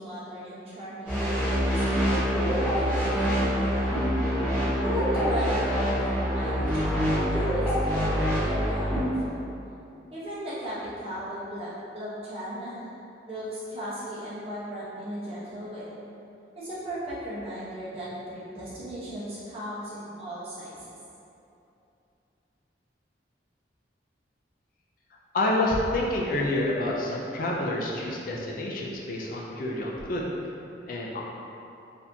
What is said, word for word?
mother and even the capital of La- Labuchan looks cozy and vibrant in a gentle way. It's a perfect reminder that dream destinations comes in all sizes. I was thinking earlier about some travelers choose destinations based on purely on food, and